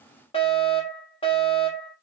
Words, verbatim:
(no speech)